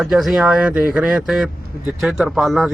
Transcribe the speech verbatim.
ਅੱਜ ਅਸੀਂ ਆਏ ਦੇਖ ਰਹੇ ਇੱਥੇ ਜਿੱਥੇ ਤਰਪਾਲਾਂ